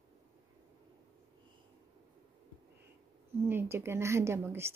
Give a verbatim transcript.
Ini juga nahan dia bagus.